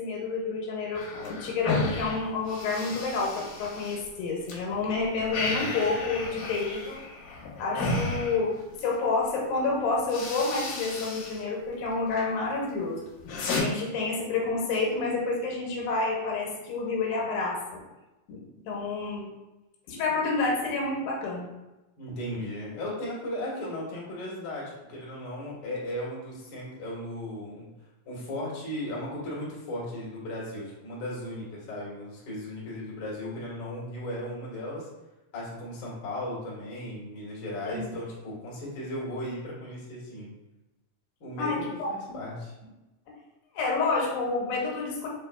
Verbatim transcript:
medo do Rio de Janeiro, eu te garanto que é um, um lugar muito legal para conhecer, assim, eu não me arrependo nem um pouco de ter ido, acho que se eu posso, quando eu posso eu vou mais vezes no Rio de Janeiro porque é um lugar maravilhoso, a gente tem esse preconceito, mas depois que a gente vai, parece que o Rio ele abraça, então se tiver oportunidade seria muito bacana. Entendi. Eu tenho, é aquilo, não tenho curiosidade, porque ele não é, é um dos cent- é um, um forte, é uma cultura muito forte do Brasil, tipo, uma das únicas, sabe? Uma das coisas únicas do Brasil, querendo ou não, o Rio é uma delas, assim como São Paulo também, Minas Gerais, então, Sim. tipo, com certeza eu vou ir para conhecer, sim. O Ai, que medo faz bom. parte. É, lógico, o medo do desconhecido